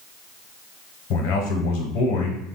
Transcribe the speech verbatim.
When Alfred was a boy,